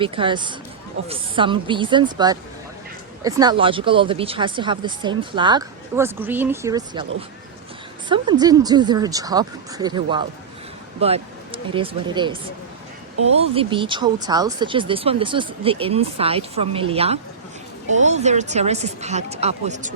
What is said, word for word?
because of some reasons, but it's not logical. All the beach has to have the same flag. It was green, here it's yellow. Someone didn't do their job pretty well, but it is what it is. All the beach hotels, such as this one, this was the inside from Melia, all their terrace is packed up with tourists.